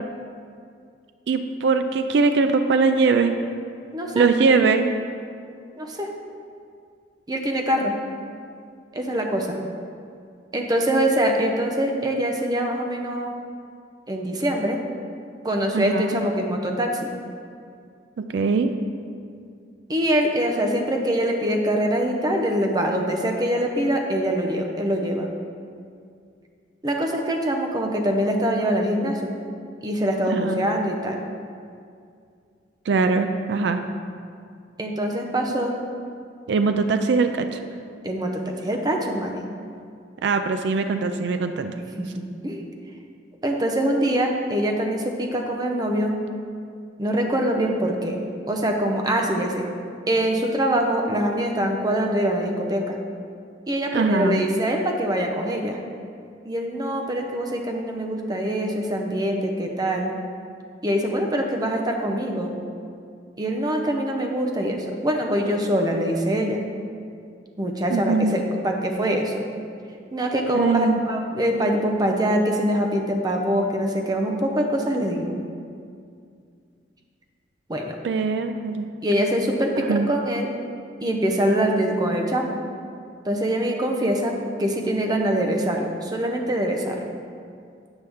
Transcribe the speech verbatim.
¿Y por qué quiere que el papá la lleve? No sé. Los lleve. No sé. Y él tiene carro. Esa es la cosa. Entonces, o sea, entonces ella ese día más o menos en diciembre conoció Ajá. a este chavo que es mototaxi. Ok. Y él, o sea, siempre que ella le pide carreras y tal, él le va, donde sea que ella le pida, ella lo lleva, él lo lleva. La cosa es que el chamo como que también la estaba llevando al gimnasio y se la estaba buceando y tal. Claro, ajá. Entonces pasó. El mototaxi es el cacho. El mototaxi es el cacho, mami. Ah, pero sí me contaste, sí me contaste. Entonces un día ella también se pica con el novio. No recuerdo bien por qué. O sea, como, ah, sí, ya sé. En su trabajo, las amigas estaban cuadrando de ir a la discoteca. Y ella primero le dice a él para que vaya con ella. Y él, no, pero es que vos sabés que a mí no me gusta eso, ese ambiente, ¿qué tal? Y ella dice, bueno, pero que vas a estar conmigo. Y él, no, es que a mí no me gusta y eso. Bueno, voy yo sola, le dice ella. Muchacha, ¿para qué, se, ¿para qué fue eso? No, que como vas eh, para ir para allá, que si no es ambiente para vos, que no sé qué, un poco de cosas le digo. Bueno, y ella se super pica con él y empieza a hablar con el chavo. Entonces ella me confiesa que sí tiene ganas de besarlo, solamente de besarlo.